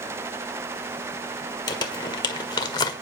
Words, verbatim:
(no speech)